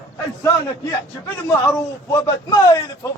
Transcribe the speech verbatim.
إنسانك يحجب المعروف وبد ما يلف